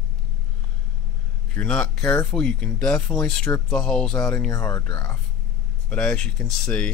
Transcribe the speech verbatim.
If you're not careful, you can definitely strip the holes out in your hard drive. But as you can see,